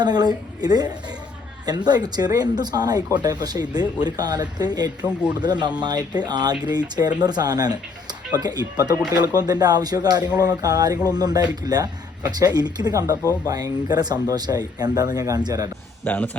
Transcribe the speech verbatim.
നിങ്ങൾ ഇത് എന്തോ ചെറിയ എന്ത് സാധനം ആയിക്കോട്ടെ, പക്ഷെ ഇത് ഒരു കാലത്ത് ഏറ്റവും കൂടുതൽ നന്നായിട്ട് ആഗ്രഹിച്ചേരുന്ന ഒരു സാധനമാണ്. ഓക്കെ, ഇപ്പോഴത്തെ കുട്ടികൾക്കും ഇതിൻ്റെ ആവശ്യമോ കാര്യങ്ങളോ ഒന്നും കാര്യങ്ങളൊന്നും ഉണ്ടായിരിക്കില്ല. പക്ഷെ എനിക്കിത് കണ്ടപ്പോൾ ഭയങ്കര സന്തോഷമായി. എന്താണെന്ന് ഞാൻ കാണിച്ചു തരാം. ഇതാണ്